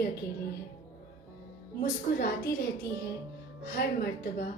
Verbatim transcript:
अकेली है, मुस्कुराती रहती है हर मर्तबा